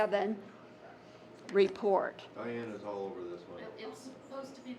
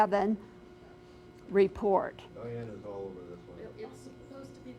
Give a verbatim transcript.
report. Diana's all over this one. It's supposed to be